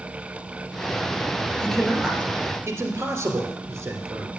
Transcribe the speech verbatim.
You cannot. It's impossible, he said firmly.